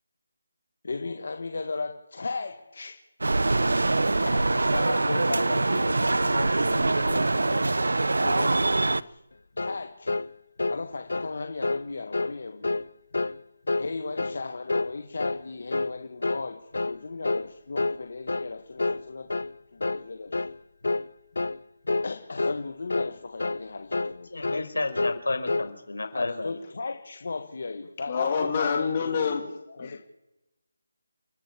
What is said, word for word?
ببین امینه دارد تک تک الان فکرت هم همین الان میارم همین امروز هی اومدی شهرمندنمایی کردی هی اومدی رو مایک لزومی نداشت نه تا پلیر غیر از تو نشسته بودن تو بازی داشت اصلا لزومی نداشت بخوای این حرکت رو مرسی عزیزم تایم تموم شد نفر بعد تو تک مافیایی آقا ممنونم